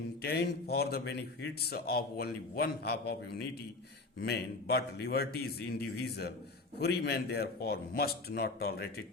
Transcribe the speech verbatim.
intend for the benefits of only one half of unity men, but liberty is indivisible. Free men therefore must not tolerate it.